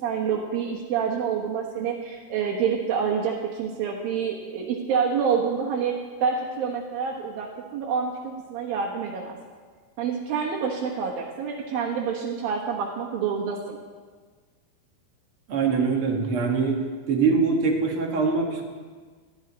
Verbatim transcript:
Sen yok, bir ihtiyacın olduğunda seni, eee, gelip de arayacak da kimse yok. Bir, eee, ihtiyacın olduğunda, hani, belki kilometrelerce uzaktasın ve o an hiç kimse sana yardım edemez. Hani, kendi başına kalacaksın ve kendi başının çaresine bakmak zorundasın. Aynen öyle. Yani dediğim bu tek başına kalmak